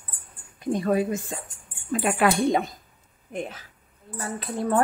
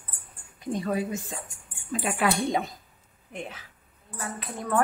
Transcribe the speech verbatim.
খিনি হৈ গৈছে মই এটা কাঢ়ি লওঁ এয়া ইমানখিনি মই